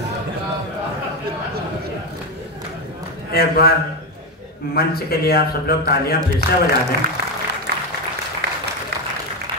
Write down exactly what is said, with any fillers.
एक बार मंच के लिए आप सब लोग तालियां फिर से बजा दें।